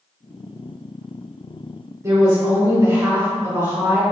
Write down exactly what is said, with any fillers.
There was only the half of a high